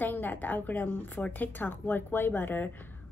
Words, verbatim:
think that the algorithm for TikTok work way better